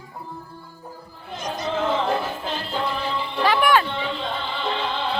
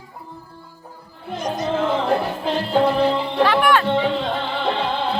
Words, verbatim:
Tapon!